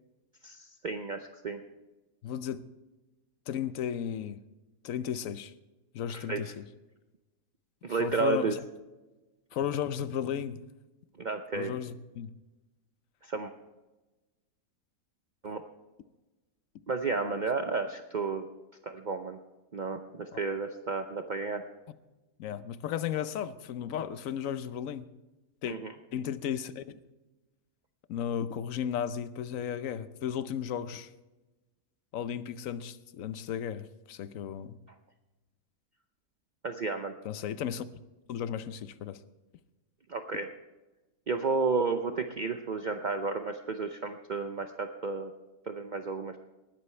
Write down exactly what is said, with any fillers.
Sim, acho que sim. Vou dizer trinta e... trinta e seis. Jogos de trinta e Perfeito. seis. For- Foram, Literalmente isso. foram os Jogos de Berlim. Ok. Os Jogos de Berlim. Essa é uma- Mas, yeah, mano, eu acho que tu, tu estás bom, mano. Não, neste Ah, dia dá, dá para ganhar. yeah. Mas por acaso é engraçado, foi, no, Bar- foi nos Jogos de Berlim. Tem, Uhum. tem trinta e seis no, com o regime nazi e depois é a guerra. Foi os últimos Jogos Olímpicos antes, antes da guerra. Por isso é que eu Mas, yeah, mano. pensei. E também são todos os jogos mais conhecidos, por acaso. Ok. Eu vou, vou ter que ir, vou jantar agora, mas depois eu chamo-te mais tarde para, para ver mais algumas